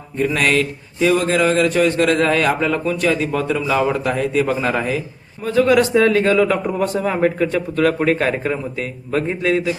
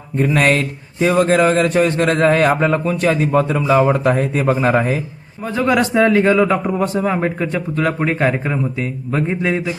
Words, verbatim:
Granite ते वगैरे वगैरे चॉईस करायचं आहे. आपल्याला कोणची आधी बाथरूमला आवडत आहे ते बघणार आहे. मजोगा रस्त्याला निघालो. डॉक्टर बाबासाहेब आंबेडकरच्या पुतळ्यापुढे कार्यक्रम होते. बघितले तिथे